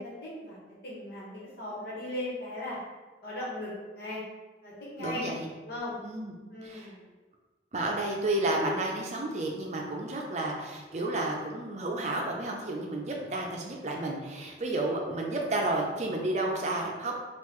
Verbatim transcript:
phân tích vào cái tình làng nghĩa xóm nó đi lên cái là có động lực này, và thích Đúng ngay, vậy. đúng không? Ừm. Ừm. Mà ở đây tuy là mạnh ai nấy sống thiệt nhưng mà cũng rất là, kiểu là, cũng hữu hảo, bạn biết hông? Thí dụ như mình giúp ta, người ta sẽ giúp lại mình. Ví dụ mình giúp ta rồi, khi mình đi đâu xa đó, hông